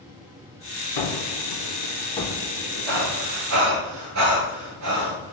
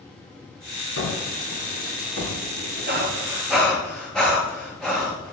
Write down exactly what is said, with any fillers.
(no speech)